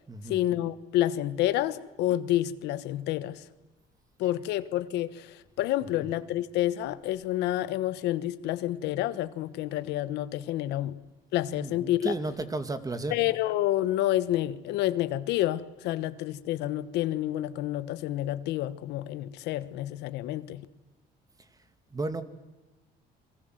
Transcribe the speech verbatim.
Ujú. sino placenteras o displacenteras. ¿Por qué? Porque, por ejemplo, la tristeza es una emoción displacentera, o sea, como que en realidad no te genera un placer Sí, sentirla, no te causa placer. pero no es, ne- no es negativa, o sea, la tristeza no tiene ninguna connotación negativa como en el ser necesariamente. Bueno,